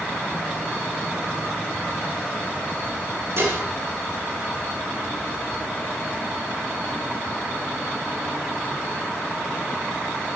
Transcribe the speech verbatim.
(no speech)